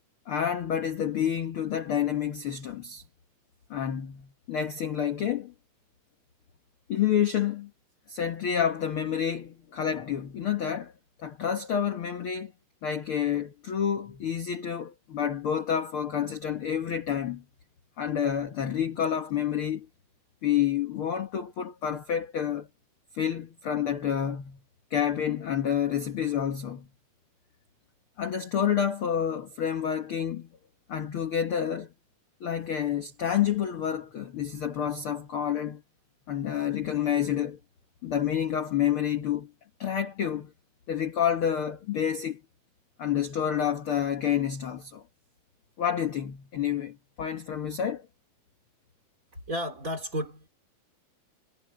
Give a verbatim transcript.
and but is the being to the dynamic systems. And next thing like a illusion century of the memory collective, you know that the trust our memory like a true easy to but both are for consistent every time. And uh, the recall of memory we want to put perfect uh, fill from that uh, cabin and uh, recipes also, and the stored of uh, frameworking and together like a tangible work. This is a process of called and uh, recognized the meaning of memory to attractive the recalled uh, basic and the stored of the against also. What do you think? Anyway, points from your side? Yeah, that's good.